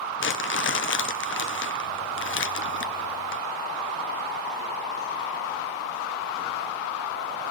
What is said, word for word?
(no speech)